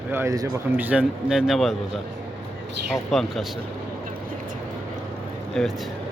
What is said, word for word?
Ve ayrıca bakın bizden ne, ne var burada? Halk Bankası. Evet.